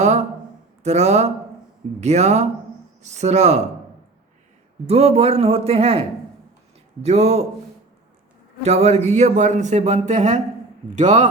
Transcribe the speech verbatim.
त्र ज्ञ स्र। दो वर्ण होते हैं जो टवर्गीय वर्ण से बनते हैं, ड